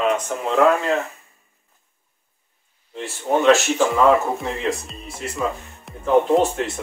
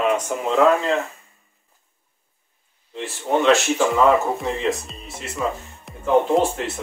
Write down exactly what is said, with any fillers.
на самой раме. То есть он рассчитан на крупный вес. И, естественно, металл толстый.